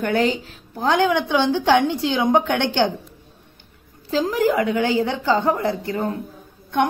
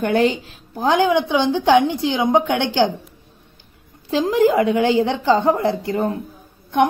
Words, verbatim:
ஆடுகளை பாலைவனத்துல வந்து தண்ணி ரொம்ப கிடைக்காது. செம்மறி ஆடுகளை எதற்காக வளர்க்கிறோம்? கம்